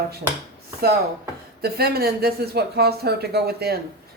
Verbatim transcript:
So, the feminine, this is what caused her to go within.